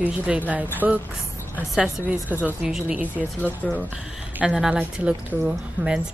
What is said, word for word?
Usually like books, accessories, because those are usually easier to look through, and then I like to look through men's